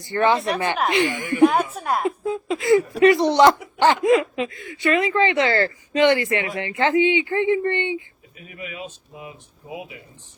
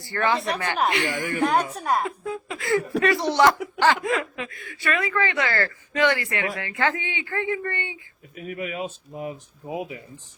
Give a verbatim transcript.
You're okay, awesome, Matt. Enough. That's enough. There's a lot. Shirley Kreidler, Melody Sanderson, well, Kathy Kragenbrink. If anybody else loves Goldens,